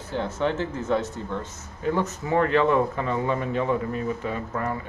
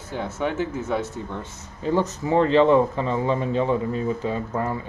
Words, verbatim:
Yeah, so I dig these iced tea bursts. It looks more yellow, kind of lemon yellow to me with the brown